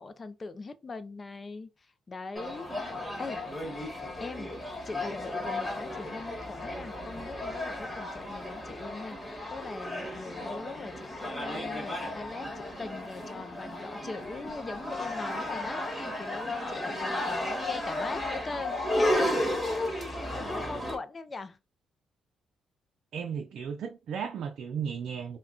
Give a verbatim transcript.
Ủa, thần tượng hết mình này. Đấy. Ê, em, chị vừa bị về một cái chị không mâu thuẫn nha. Không biết em có cái tình trạng này giống chị luôn nha. Tức là nhiều đôi lúc là chị thấy Alex chị tình rồi tròn vành gọn chữ giống như em nói rồi đó. Thì lâu lâu chị lại còn nghe cả bác nữa cơ. Mâu thuẫn em nhỉ? Em thì kiểu thích rap mà kiểu nhẹ nhàng